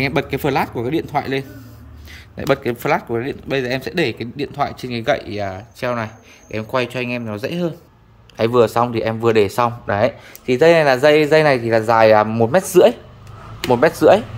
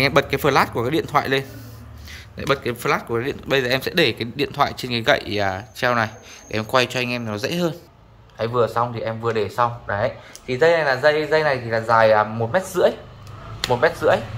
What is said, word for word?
Em bật cái flash của cái điện thoại lên. Đấy, bật cái flash của cái điện. Bây giờ em sẽ để cái điện thoại trên cái gậy uh, treo này để em quay cho anh em nó dễ hơn. Đấy, vừa xong thì em vừa để xong. Đấy, thì dây này là dây dây này thì là dài một mét rưỡi, một mét rưỡi.